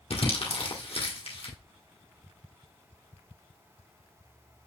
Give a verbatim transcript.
(no speech)